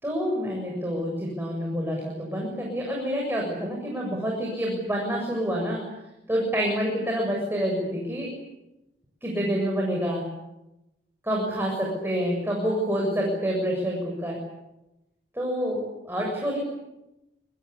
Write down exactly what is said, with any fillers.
तो मैंने तो जितना उन्होंने बोला था तो बंद कर दिया। और मेरा क्या होता था ना कि मैं बहुत ही, ये बनना शुरू हुआ ना तो टाइमर की तरह बजते रहती थी कि कितने देर में बनेगा, कब खा सकते हैं, कब वो खोल सकते हैं प्रेशर कुकर। तो और छोले